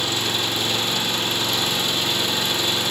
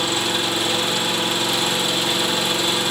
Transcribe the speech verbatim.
(no speech)